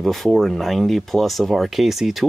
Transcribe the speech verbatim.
before ninety plus of our K C tool